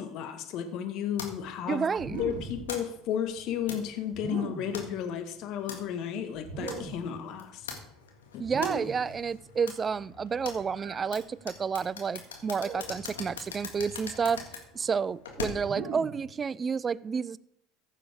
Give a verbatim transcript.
last. Like when you You're have right. other people force you into getting rid of your lifestyle overnight, like that cannot last. Yeah, yeah, and it's it's um a bit overwhelming. I like to cook a lot of like more like authentic Mexican foods and stuff. So when they're like, "Oh, you can't use like these